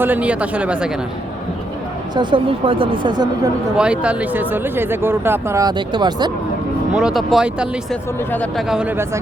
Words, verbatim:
হলে নিয়ে আসলে বেচা কেনা ছেচল্লিশ পঁয়তাল্লিশ ছেচল্লিশ ছেচল্লিশ এই যে গরুটা আপনারা দেখতে পাচ্ছেন মূলত পঁয়তাল্লিশ ছেচল্লিশ হাজার টাকা হলে বেচা